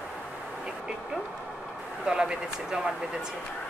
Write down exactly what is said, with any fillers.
একটু একটু দলা বেঁধেছে, জমাট বেঁধেছে।